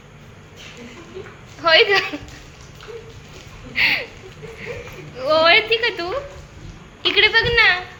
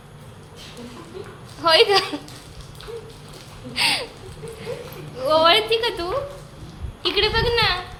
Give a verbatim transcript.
होय ग, ओळखती का तू? इकडे बघ ना.